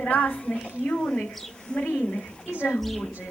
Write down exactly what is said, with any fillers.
Красних, юних, мрійних і жагучих.